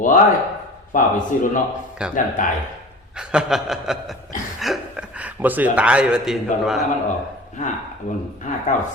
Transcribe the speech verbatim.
ว้ายฝ่าไปซื้อรถเนาะด้านตายบ่ซื้อตายว่าตีนคนว่ามันออกห้าวันห้าเก้า